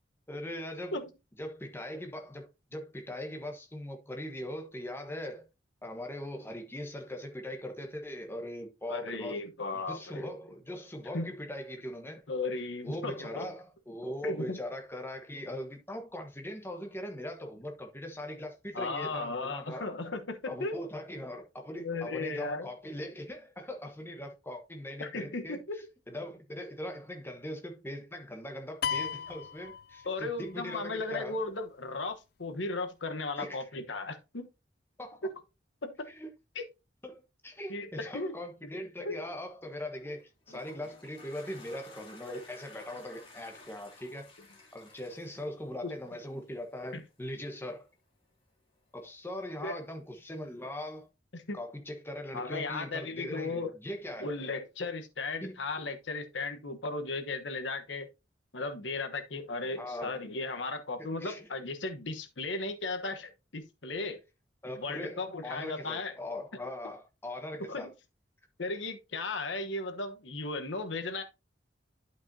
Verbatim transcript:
अरे यार, जब जब पिटाई की बात जब जब पिटाई की बात तुम अब कर ही दिए हो तो याद है हमारे वो हरिकेश सर कैसे पिटाई करते थे। अरे बाप रे अरे बाप। जो बाप रे। शुभम जो शुभम की पिटाई की थी उन्होंने, अरे वो बाप बेचारा रे। वो बेचारा करा कि अ, इतना कॉन्फिडेंट था उसे कि अरे मेरा तो होमवर्क कंप्लीट है, सारी क्लास पिट रही है हाँ इतना हाँ। धुआंधार। अब वो था कि हाँ, अपनी अरे अपनी रफ यार। कॉपी लेके अपनी रफ कॉपी नई नई खरीद के एकदम इतने इतना इतने गंदे उसके पेज, इतना गंदा गंदा पेज था उसमें कि अरे दिख भी नहीं एकदम रहा था हमें कि लग रहा क्या। है कि वो एकदम रफ को भी रफ करने वाला कॉपी था। इतना कि कॉन्फिडेंट था कि हाँ अब तो मेरा देखिए सारी क्लास फ्री कोई बात नहीं, मेरा तो कॉन्फिडेंट ऐसे बैठा हुआ था कि ऐड क्या ठीक है। अब जैसे ही सर उसको बुलाते हैं तो वैसे उठ के जाता है, लीजिए सर। अब सर यहाँ एकदम गुस्से में लाल, कॉपी चेक कर रहे हमें लड़कियों की, याद है इधर अभी भी देख कि रहे वो हैं ये क्या वो है। लेक्चर स्टैंड था, लेक्चर स्टैंड के ऊपर वो जो है कैसे ले जाके मतलब दे रहा था कि अरे सर हाँ। ये हमारा कॉपी, मतलब जैसे डिस्प्ले नहीं किया था, डिस्प्ले पूरे वर्ल्ड कप उठाया ऑनर के जाता है। साथ, और हाँ ऑनर के साथ। फिर ये क्या है ये, मतलब यूएनओ भेजना है।